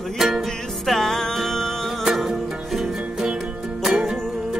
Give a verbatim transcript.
hit this town.